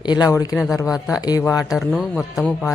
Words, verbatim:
ఇలా ఉడికిన తర్వాత ఈ వాటర్ను మొత్తము